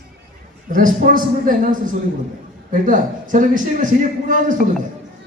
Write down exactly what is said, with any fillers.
Responsibility என்ன சொல்லிக் கொடுங்க. ரைட்டா? சில விஷயங்களை செய்யக்கூடாதுன்னு சொல்லுங்க.